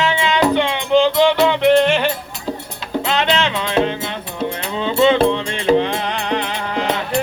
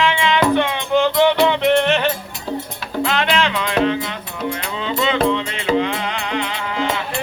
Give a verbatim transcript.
Para